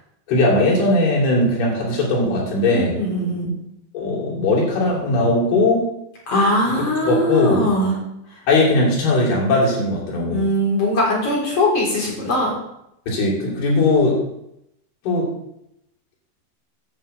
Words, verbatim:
그게 아마 예전에는 그냥 받으셨던 것 같은데 음음음. 어 머리카락 나오고 그 죽었고 아. 아예 그냥 귀찮아서 이제 안 받으시는 것 같더라고요. 음 뭔가 안 좋은 추억이 있으시구나. 그치. 그 그리고 또